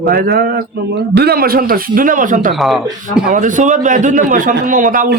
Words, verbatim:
ভাইজান এক নম্বর দুই নম্বর সন্তান দুই নম্বর সন্তান আমাদের সুবাদ ভাই দুই নম্বর সন্তান মোহাম্মদ আবুল